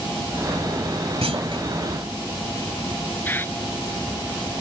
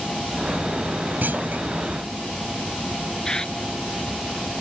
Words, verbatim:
(no speech)